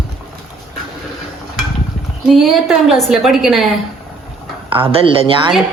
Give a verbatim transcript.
നീ എത്രാം ക്ലാസ്സിലാ പഠിക്കണേ? അതല്ല, ഞാൻ